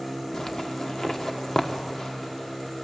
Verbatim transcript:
(no speech)